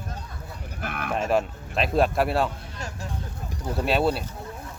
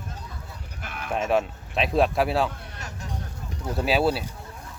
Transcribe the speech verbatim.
สายดอนสายเผือกครับพี่น้องเป็นตัวตัวแม่วุ้นนี่